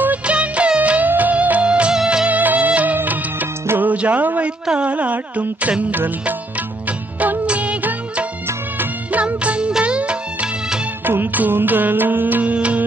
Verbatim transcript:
ரோஜாவை தாலாட்டும் தென்றல் பொன்னேகம் நம் பந்தல் உன் கூந்தல்